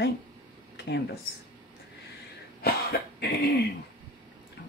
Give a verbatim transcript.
paint canvas.